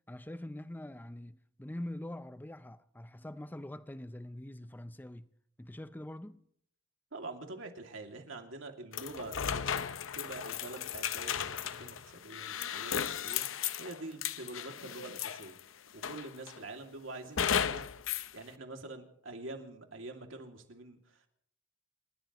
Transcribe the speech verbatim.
انا شايف ان احنا يعني بنهمل اللغه العربيه ع- على حساب مثلا لغات تانية زي الانجليزي الفرنساوي. انت شايف كده برضو؟ طبعا بطبيعة الحال احنا عندنا اللغة تبع البلد بتاعتنا القيمة الاقتصادية الاجتماعية السياسية، هي دي اللي بلغتها اللغة الأساسية. وكل الناس في العالم بيبقوا عايزين يتكلموا. يعني احنا مثلا ايام ايام ما كانوا المسلمين